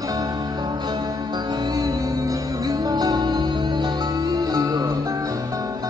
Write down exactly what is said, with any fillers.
(no speech)